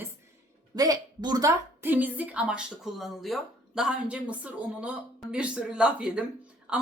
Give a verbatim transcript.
Ve burada temizlik amaçlı kullanılıyor. Daha önce mısır ununu bir sürü laf yedim.